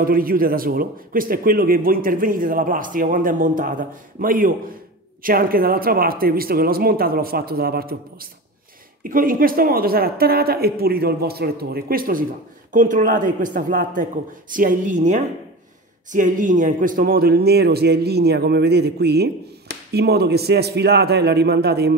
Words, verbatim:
autorichiude da solo. Questo è quello che voi intervenite dalla plastica quando è montata, ma io c'è anche dall'altra parte, visto che l'ho smontato, l'ho fatto dalla parte opposta. In questo modo sarà tarata e pulito il vostro lettore. Questo si fa. Controllate che questa flat, ecco, sia in linea, sia in linea, in questo modo il nero sia in linea, come vedete qui, in modo che se è sfilata e la rimandate in